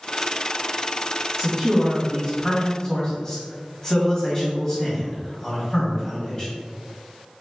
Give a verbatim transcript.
Secure these permanent sources, civilization will stand on a firm foundation.